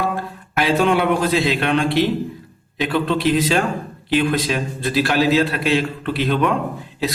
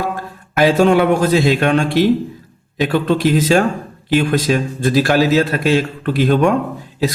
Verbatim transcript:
আয়তন ওলাব খুঁজে সেইকাৰণে কি এককটো কি হৈছে কিউব হৈছে যদি কালি দিয়া থাকে এককটো কি হ'ব